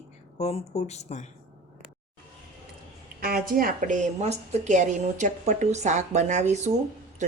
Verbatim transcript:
Home ફૂડ્સમાં. આજે આપણે મસ્ત કેરીનું ચટપટું શાક બનાવીશું. તો